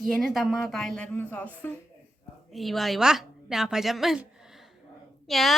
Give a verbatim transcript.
Yeni dama adaylarımız olsun. Eyvah eyvah. Ne yapacağım ben? Ya.